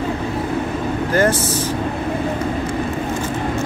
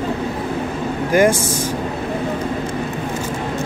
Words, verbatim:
this